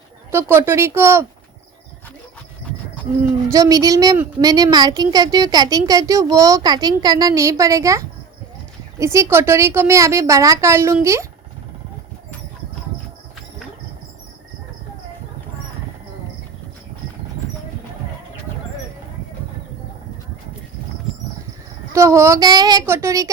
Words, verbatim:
तो कटोरी को जो मिडिल में मैंने मार्किंग करती हूँ, कटिंग करती हूँ, वो कटिंग करना नहीं पड़ेगा। इसी कटोरी को मैं अभी बड़ा कर लूँगी। तो हो गए हैं कटोरी का